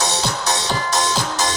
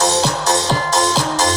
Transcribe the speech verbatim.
(no speech)